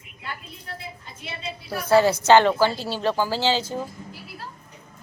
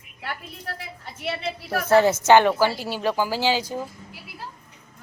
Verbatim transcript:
તો સરસ, ચાલો કન્ટિન્યુ બ્લોકમાં બન્યા રહેજો.